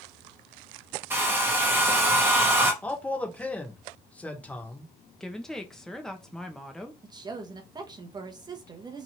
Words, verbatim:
I'll pull the pin, said Tom. Give and take, sir. That's my motto. It shows an affection for her sister that is